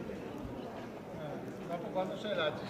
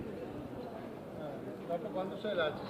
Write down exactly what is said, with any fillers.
Bana söylerdi.